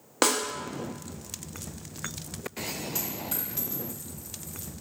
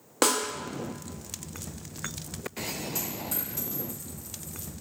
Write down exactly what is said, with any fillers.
(no speech)